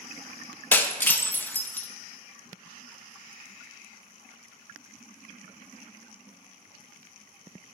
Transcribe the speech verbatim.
(no speech)